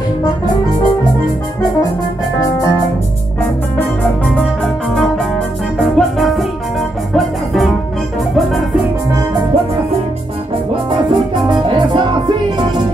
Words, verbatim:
(no speech)